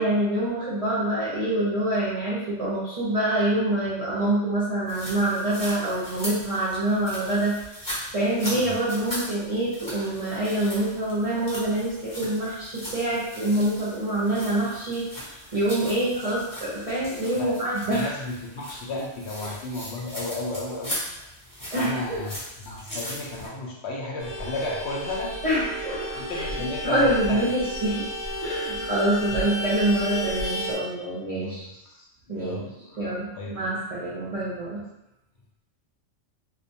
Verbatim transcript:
يعني اليوم واخد بعضه بقى إيه، واللي هو يعني عرف يبقى مبسوط بقى يوم ما يبقى مامته مثلًا عازماه على الغدا أو مامتها عازماهم على الغدا، فإن هي برضه ممكن إيه، تقوم قايلة لمامتها والله يا ماما ده أنا نفسي آكل المحشي بتاعِك، تقوم مامتها تقوم عاملة لها محشي، يقوم إيه، خلاص فاهم، يومه عدّى. بمناسبة المحشي بقى أنتِ جوعتيني والله أوي، أوي، أوي، أوي. أنا هاستأذنِك أنا هاقوم أشوف أي حاجة في التلاجة آكلها ونتفق بالليل بقى طيب نتكلم. ماشي، خلاص نبقى نتكلم مرة تانية إن شاء الله، ماشي، يالّا، ماشي، يالّا باي، مع باي. السلامة، باي باي.